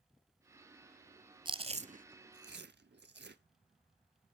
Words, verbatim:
(no speech)